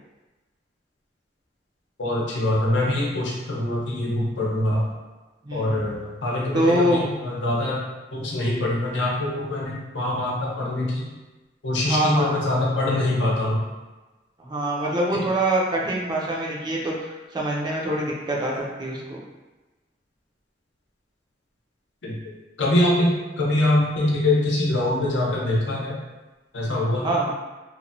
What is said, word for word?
बहुत अच्छी बात है, मैं भी कोशिश करूंगा कि ये बुक पढ़ूंगा। और हम्म। हालांकि मैंने कभी तो अ, ज्यादा बुक्स नहीं पढ़ी, बट यहाँ पे वो मैंने वहाँ वहाँ तक पढ़ने की कोशिश हाँ की, पर हाँ मैं ज्यादा पढ़ नहीं पाता हूँ। हाँ, मतलब वो थोड़ा कठिन भाषा में लिखी है तो समझने में थोड़ी दिक्कत आ सकती है उसको। बिल्कुल। कभी आपने कभी आपने क्रिकेट किसी ग्राउंड में जाकर देखा है? ऐसा हुआ? हाँ